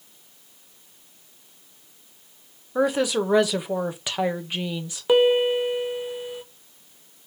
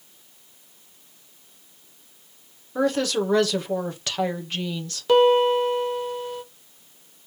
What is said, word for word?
Earth is a reservoir of tired genes.